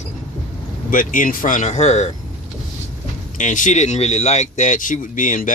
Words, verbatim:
but in front of her. And she didn't really like that. She would be in